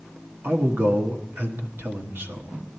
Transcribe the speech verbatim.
I will go and tell him so.